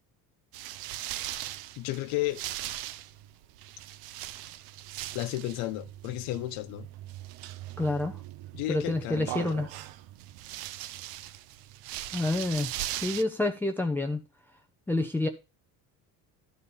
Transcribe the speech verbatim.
Yo creo que la estoy pensando, porque sí hay muchas, ¿no? Claro, Yo diría pero que el tienes que elegir carro. una. Ah, sí, yo sabes que yo también elegiría